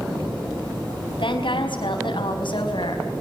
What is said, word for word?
Then Giles felt that all was over.